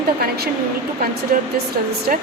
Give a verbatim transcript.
the connection, you need to consider this resistor.